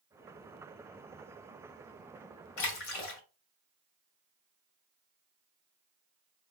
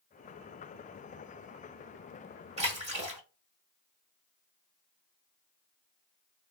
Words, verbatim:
(no speech)